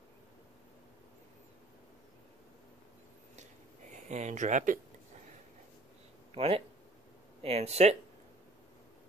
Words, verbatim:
And drop it. Want it? And sit.